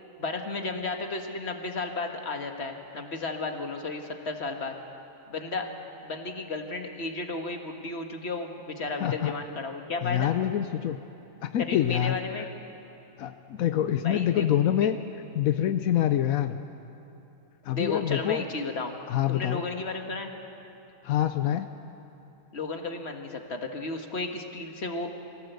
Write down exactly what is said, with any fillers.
बर्फ़ में जम जाते तो इसलिए नब्बे साल बाद आ जाता है, नब्बे साल बाद बोलो सॉरी सत्तर साल बाद। बंदा बंदी की गर्लफ्रेंड एजेड हो गई, बुढ़ी हो चुकी है, वो बेचारा अभी तक जवान खड़ा हो, क्या फायदा यार। लेकिन सोचो शरीर पीने वाले में देखो, इसमें देखो दोनों में डिफरेंट सिनेरियो है यार। देखो चलो मैं एक चीज बताऊं, हाँ, तुमने लोगन के बारे में सुना है? हाँ सुना है। लोगन कभी मर नहीं सकता था क्योंकि उसको एक स्टील से वो